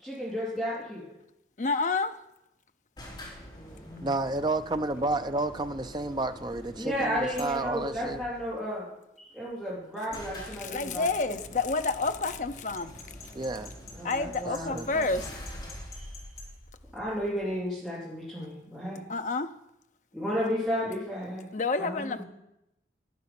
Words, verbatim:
Chicken just got here. Nuh-uh. Nah, it all come in a box. It all come in the same box, Marie. The chicken, yeah, the side, all that shit. That's not no, uh, it was a robbery. Like this. That where the okra came from. Yeah. I ate the okra first. I don't know you ain't eating snacks in between, but hey. Uh-uh. You want to be fat, be fat. Hey? They always have in the